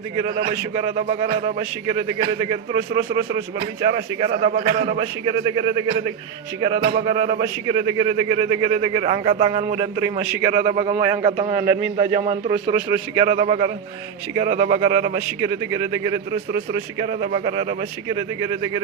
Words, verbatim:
Terus terus terus terus berbicara. Angkat tanganmu dan terima. Angkat tangan dan minta zaman. Terus terus terus terus terus terus